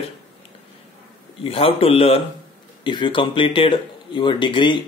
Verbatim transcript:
you have to learn if you completed your degree